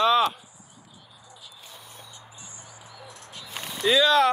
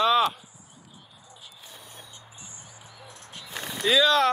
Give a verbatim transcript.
Ah. Iya.